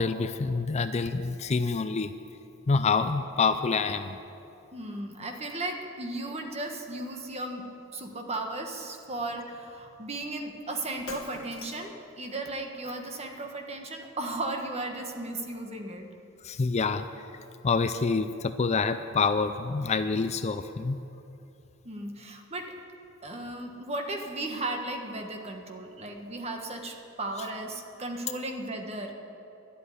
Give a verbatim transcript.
they'll be uh, they'll see me only know how powerful I am. Hmm, I feel like you would just use your superpowers for being in a center of attention. Either like you are the center of attention or you are just misusing it. Yeah, obviously suppose I have power, I really show off, you know. Hmm. But um, what if we had like weather control? Like we have such power as controlling weather.